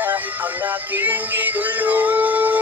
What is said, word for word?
ang aking idolo.